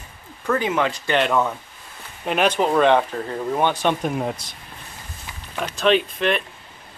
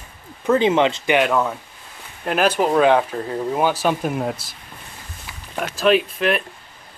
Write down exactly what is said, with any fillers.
pretty much dead on. And that's what we're after here. We want something that's a tight fit